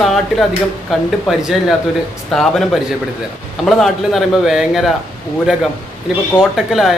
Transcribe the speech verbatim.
നാട്ടിലധികം കണ്ട് പരിചയമില്ലാത്തൊരു സ്ഥാപനം പരിചയപ്പെടുത്തി തരാം. നമ്മുടെ നാട്ടിൽ എന്ന് പറയുമ്പോൾ വേങ്ങര, ഊരകം, ഇനിയിപ്പോൾ കോട്ടക്കലായ